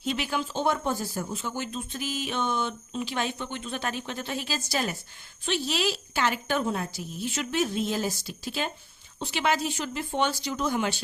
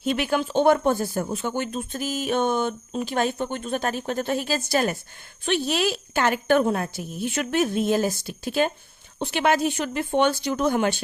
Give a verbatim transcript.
ही becomes over possessive, उसका कोई दूसरी uh, उनकी वाइफ का कोई दूसरा तारीफ करता है तो ही गेट्स जेलस। सो ये कैरेक्टर होना चाहिए, ही शुड बी रियलिस्टिक, ठीक है। उसके बाद he should be false due to हर्शियस।